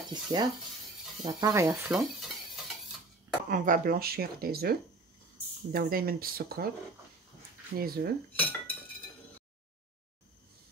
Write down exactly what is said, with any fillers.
pâtissière. Là, pareil à flanc. On va blanchir les œufs. نبداو دايما بالسكر. Les œufs.